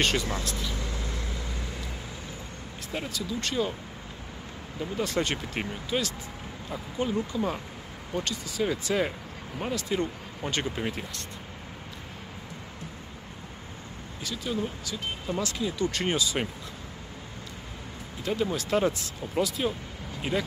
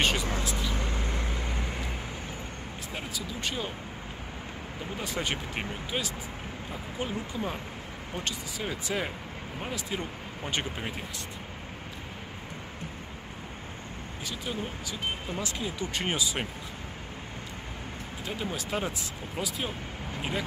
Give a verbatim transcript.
šesnaest. I starac je odlučio da mu da sledeće epitimiju. To jest, ako golim rukama očiste sve ve ce u manastiru, on će ga primiti nazad. I Sveti Damaskin je to učinio svojim rukama. I tada mu je starac oprostio i rekao